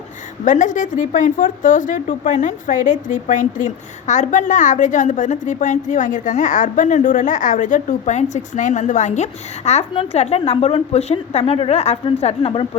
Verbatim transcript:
Wednesday three point four, Thursday two point nine, Friday three point three. அர்பனில் ஆவரேஜாக வந்து பார்த்தீங்கன்னா three point three வாங்கியிருக்காங்க. Urban and ரூரலில் ஆவரேஜாக two point six nine வந்து வாங்கி ஆஃப்டர்நூன் ஸ்லாட்டில் நம்பர் ஒன் பொசிஷன் தமிழ்நாட்டோட ஆஃப்டர்நூன் ஸ்லாட்டில் நம்பர் ஒன்